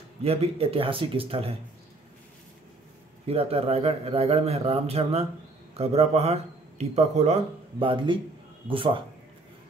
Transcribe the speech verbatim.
यह भी ऐतिहासिक स्थल है। फिर आता है रायगढ़। रायगढ़ में है राम झरना, कबरा पहाड़, टीपा खोल और बादली गुफा।